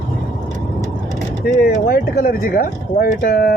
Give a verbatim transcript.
ही white कलरची का? White